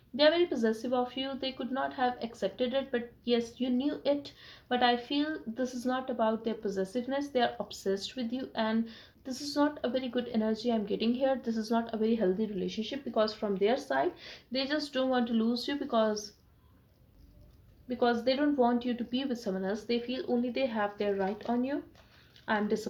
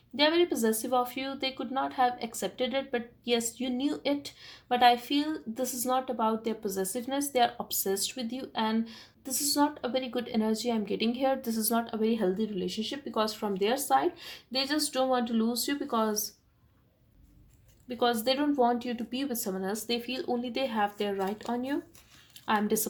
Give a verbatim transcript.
They are very possessive of you. They could not have accepted it, but yes, you knew it. But I feel this is not about their possessiveness. They are obsessed with you, and this is not a very good energy I'm getting here. This is not a very healthy relationship, because from their side, they just don't want to lose you, because because they don't want you to be with someone else. They feel only they have their right on you. I'm disappointed.